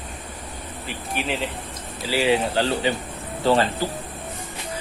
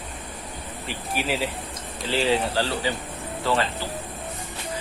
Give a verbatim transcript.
bikin ini deh, ini lalu nih, tuh ngantuk.